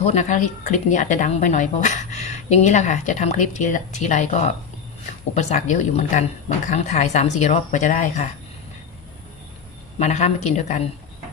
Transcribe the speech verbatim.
โทษนะคะคลิปนี้อาจจะดังไปหน่อยเพราะว่าอย่างนี้แหละค่ะจะทำคลิปทีทีไรก็อุปสรรคเยอะอยู่เหมือนกันบางครั้งถ่ายสามสี่รอบกว่าจะได้ค่ะมานะคะมากินด้วยกัน